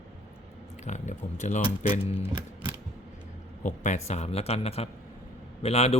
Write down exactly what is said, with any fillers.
เดี๋ยวผมจะลองเป็นหกแปดสามแล้วกันนะครับเวลาดู